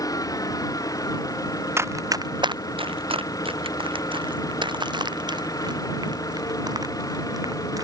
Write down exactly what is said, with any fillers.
(no speech)